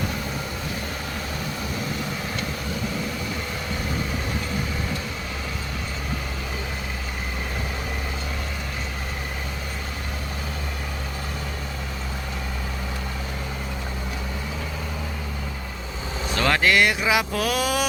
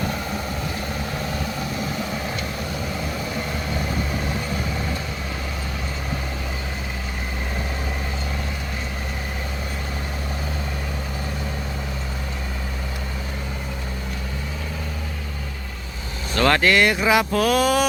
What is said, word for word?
สวัสดีครับผม